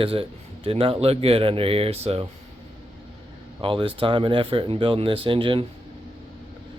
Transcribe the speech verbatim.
It did not look good under here, so all this time and effort in building this engine,